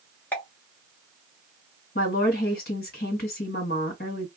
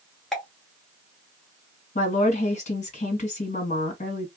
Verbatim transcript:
My Lord Hastings came to see mamma early